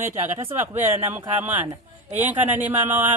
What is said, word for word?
Mwetaaga tasobola kubeera na mukamwana eyenkana ne maama wa